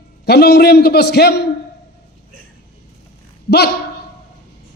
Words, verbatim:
kanong rim kapas kem, but